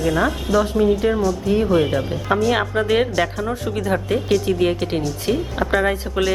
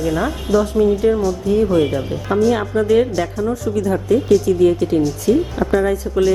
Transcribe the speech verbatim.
লাগে না, দশ মিনিটের মধ্যেই হয়ে যাবে। আমি আপনাদের দেখানোর সুবিধার্থে কেচি দিয়ে কেটে নিচ্ছি। আপনারা ইচ্ছে করলে